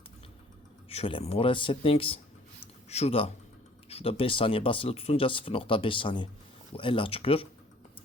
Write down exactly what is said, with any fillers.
Şöyle moral settings. Şurada şurada beş saniye basılı tutunca sıfır nokta beş saniye. Bu ella çıkıyor.